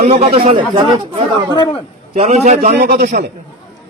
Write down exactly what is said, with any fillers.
জন্ম কত সালে? চেয়ারম্যান সাহেব জন্ম কত সালে?